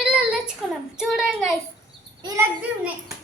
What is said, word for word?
పిల్లలు తెచ్చుకున్నాం చూడండి గైస్. వీళ్ళకి ఉన్నాయి